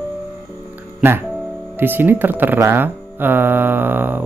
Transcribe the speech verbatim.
Nah, di sini tertera uh,